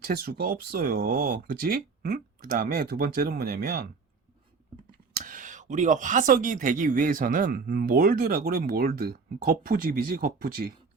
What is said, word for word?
재수가 없어요. 그지? 응? 그 다음에 두 번째는 뭐냐면 우리가 화석이 되기 위해서는 몰드라고 그래. 몰드. 거푸집이지 거푸집.